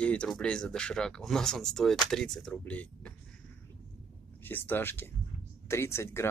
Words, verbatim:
девять рублей за доширак. У нас он стоит тридцать рублей. Фисташки. тридцать грамм.